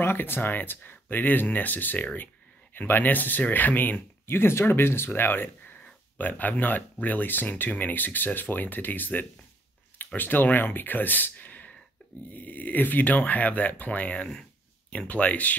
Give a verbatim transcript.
rocket science, but it is necessary. And by necessary, I mean, you can start a business without it, but I've not really seen too many successful entities that are still around, because if you don't have that plan in place,